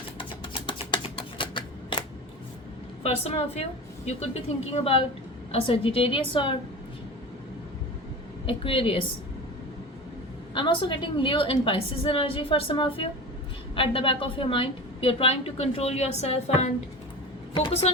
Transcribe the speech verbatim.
For some of you, you could be thinking about a Sagittarius or Aquarius. I'm also getting Leo and Pisces energy for some of you. At the back of your mind, you're trying to control yourself and focus on